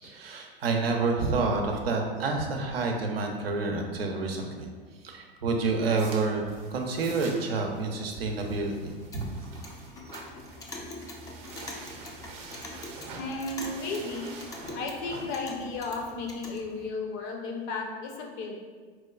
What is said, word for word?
I never thought of that as a high demand career until recently. Would you ever consider a job in sustainability? And maybe, I think the idea of making a real world impact is appealing.